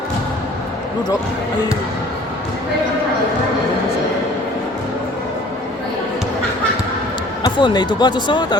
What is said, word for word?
入轴，哎呦，Afon na ito ba ito sa